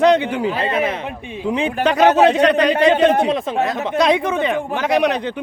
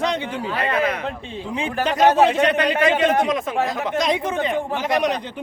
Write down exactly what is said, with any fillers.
सांगा तुम्ही तुम्ही तक्रार कोणाची करता, मी काय केलं तुम्हाला सांगा, काही करू द्या, मला काय म्हणायचं